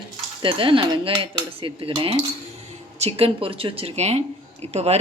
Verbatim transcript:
நான் வெங்காயத்தோடு சேர்த்துக்கிறேன். சிக்கன் பொரிச்சு வச்சுருக்கேன். இப்போ வறு